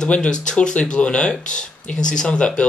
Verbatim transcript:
The window is totally blown out. You can see some of that build